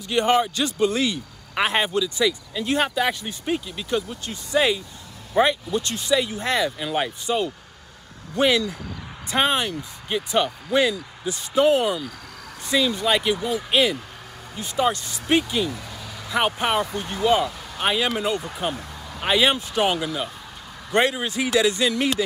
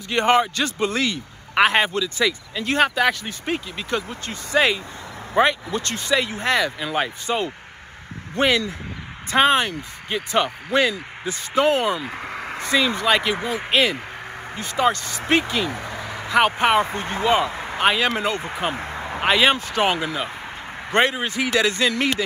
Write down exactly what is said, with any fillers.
get hard, just believe I have what it takes. And you have to actually speak it, because what you say, right? What you say you have in life. So when times get tough, when the storm seems like it won't end, you start speaking how powerful you are. I am an overcomer. I am strong enough. Greater is he that is in me than